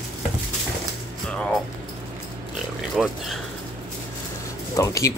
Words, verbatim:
Oh, there we go. Don't keep